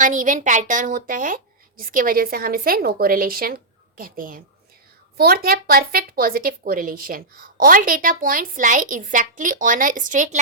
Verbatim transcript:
Uneven pattern होता है, जिसकी वजह से हम इसे नो कोरिलेशन कहते हैं। फोर्थ है perfect positive correlation. All data points lie exactly on a straight